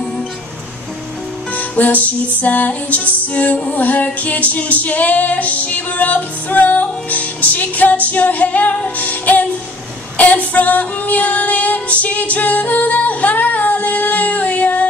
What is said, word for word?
Well, she tied you to her kitchen chair, she broke your throne, and she cut your hair, and, and from your lips she drew the hallelujah.